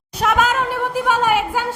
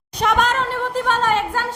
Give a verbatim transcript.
সবার অনুভূতি বলো, এক্সাম